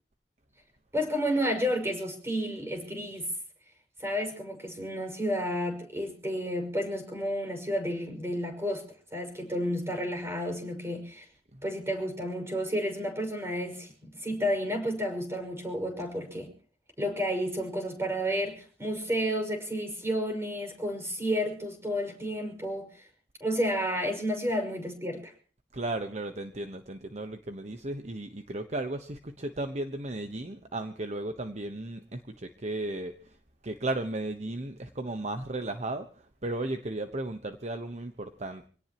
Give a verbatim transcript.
Pues como en Nueva York es hostil, es gris, ¿sabes? Como que es una ciudad, este, pues no es como una ciudad de, de la costa, ¿sabes? Que todo el mundo está relajado, sino que, pues si te gusta mucho, si eres una persona de ci- citadina, pues te va a gustar mucho Bogotá porque lo que hay son cosas para ver, museos, exhibiciones, conciertos todo el tiempo. O sea, es una ciudad muy despierta. Claro, claro, te entiendo, te entiendo lo que me dices y, y creo que algo así escuché también de Medellín, aunque luego también escuché que, que claro, en Medellín es como más relajado, pero oye, quería preguntarte algo muy importante.